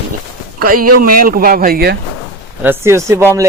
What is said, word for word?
कईयो mail के बा भैया रस्सी उस्सी बम ले